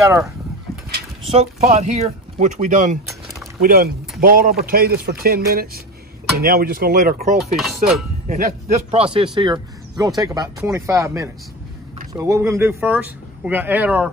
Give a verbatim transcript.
Got our soak pot here, which we done we done boiled our potatoes for ten minutes, and now we're just gonna let our crawfish soak. And that this process here is gonna take about twenty-five minutes. So what we're gonna do first, we're gonna add our